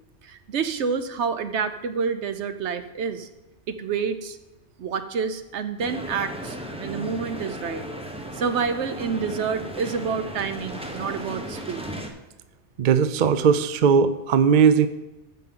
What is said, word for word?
This shows how adaptable desert life is. It waits, watches, and then acts when the moment is right. Survival in desert is about timing, not about speed. Deserts also show amazing